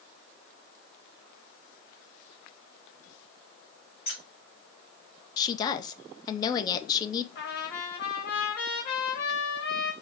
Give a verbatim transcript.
She does, and knowing it, she need